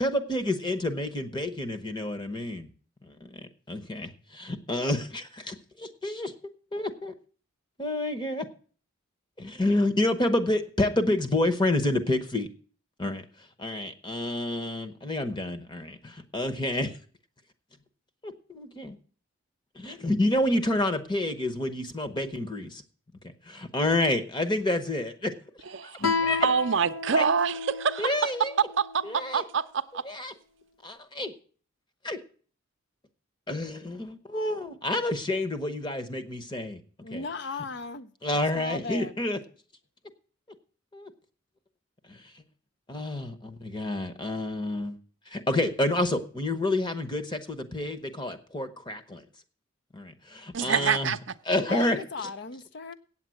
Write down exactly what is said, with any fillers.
Peppa Pig is into making bacon, if you know what I mean. All right, okay. Uh, oh my God. You know, Peppa Pig, Peppa Pig's boyfriend is into pig feet. All right, all right. Um, I think I'm done. All right, okay. Okay. You know when you turn on a pig is when you smell bacon grease. Okay. All right. I think that's it. Oh my God. I'm ashamed of what you guys make me say. Okay. Nuh-uh. All right. Oh, oh my God. Um, okay. And also, when you're really having good sex with a pig, they call it pork cracklings. All right. Um, all right. It's Autumn's turn.